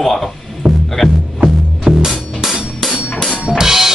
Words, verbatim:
Kovaako? Okei. Okay.